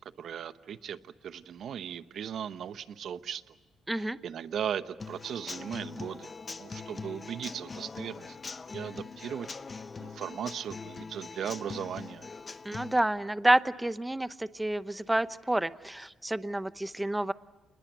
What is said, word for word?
которое открытие подтверждено и признано научным сообществом. Мгм. Иногда этот процесс занимает годы, ну, чтобы убедиться в достоверности и адаптировать информацию, как говорится, для образования. Ну да, иногда такие изменения, кстати, вызывают споры, особенно вот если новая